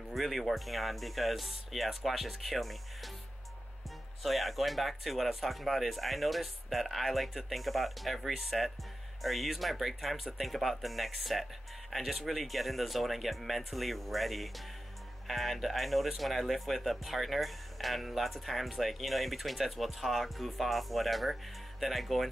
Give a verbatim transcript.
really working on, because yeah, squashes kill me. So yeah, going back to what I was talking about is I noticed that I like to think about every set, or use my break times to think about the next set and just really get in the zone and get mentally ready. And I notice when I lift with a partner, and lots of times, like, you know, in between sets we'll talk, goof off, whatever, then I go into